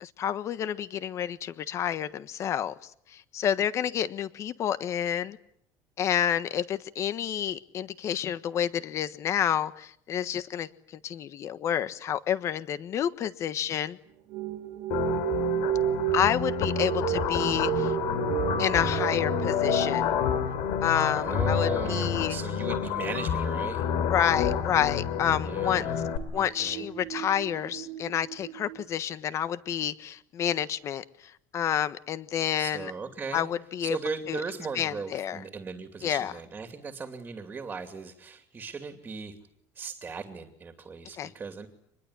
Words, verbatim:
is probably going to be getting ready to retire themselves. So they're going to get new people in. And if it's any indication of the way that it is now, then it's just going to continue to get worse. However, in the new position, I would be able to be in a higher position. Um, I would Oh, be so you would be management, right? right, right. Um, Yeah. once once she retires and I take her position, then I would be management. Um, and then So, I okay. would be So able there to there is more expand growth in there. the in the new position Yeah. then. And I think that's something you need to realize is you shouldn't be stagnant in a place Okay. because